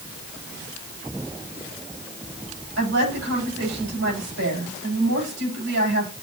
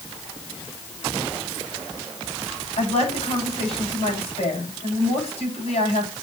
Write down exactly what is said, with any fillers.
I've led the conversation to my despair, and the more stupidly I have